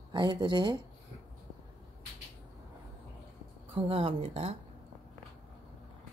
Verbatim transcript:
아이들이 건강합니다.